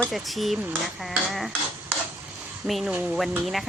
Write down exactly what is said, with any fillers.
ก็จะชิมนะคะเมนูวันนี้นะคะ